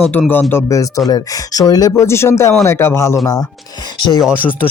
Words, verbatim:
নতুন গন্তব্যস্থলের। শরীরের পজিশন তেমন একটা ভালো না, সেই অসুস্থ